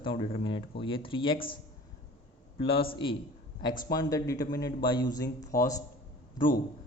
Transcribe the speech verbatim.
हूँ डिटर्मिनेंट को, ये three x plus A, expand that determinant by using first row,